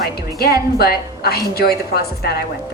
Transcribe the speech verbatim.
I'd do it again, but I enjoyed the process that I went through.